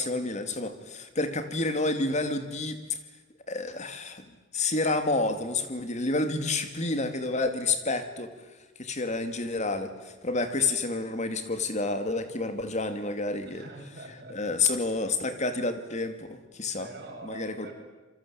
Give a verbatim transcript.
siamo al Milan, insomma, per capire, no, il livello di eh, Sierra modo, non so come dire, il livello di disciplina che doveva, di rispetto che c'era in generale. Vabbè, questi sembrano ormai discorsi da, da vecchi barbagianni, magari, che eh, sono staccati da tempo, chissà, magari col